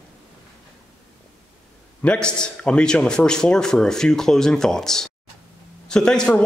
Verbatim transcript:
Next, I'll meet you on the first floor for a few closing thoughts. So thanks for